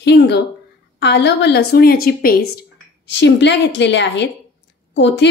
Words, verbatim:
हिंग, आलं व लसूण याची पेस्ट, शिंपल्या घेतलेल्या आहेत, कोथिंबीर